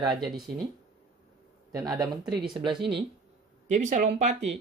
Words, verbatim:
raja di sini dan ada menteri di sebelah sini, dia bisa lompati.